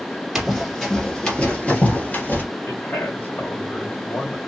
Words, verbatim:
It passed, however, one